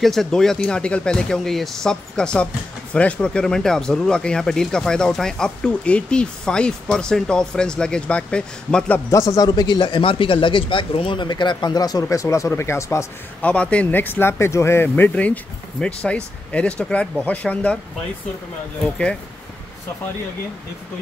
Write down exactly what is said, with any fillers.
मुश्किल से दो या तीन आर्टिकल पहले के होंगे, ये सब का सब फ्रेश प्रोक्योरमेंट है। आप ज़रूर आके यहाँ पे डील का फ़ायदा उठाएं। अप टू पचासी percent of friends luggage bag पे, मतलब दस हज़ार रुपये की एमआरपी का लगेज बैग रोमो में मिल रहा है पंद्रह सौ रुपये सोलह सौ रुपये के आसपास। अब आते हैं नेक्स्ट स्लैब पे जो है mid range mid size aristocrat, बहुत शानदार बाईस सौ रुपये में आ जाए। Okay safari again